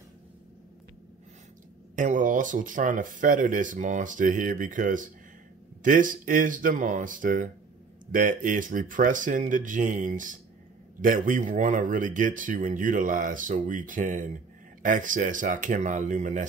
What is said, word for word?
And we're also trying to feather this monster here, because this is the monster that is repressing the genes that we want to really get to and utilize so we can access our chemiluminescence.